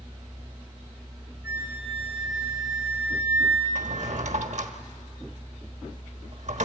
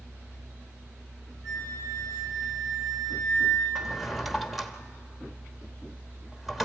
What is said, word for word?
(no speech)